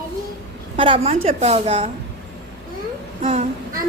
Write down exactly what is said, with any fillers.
మరి అమ్మ అని చెప్పావుగా.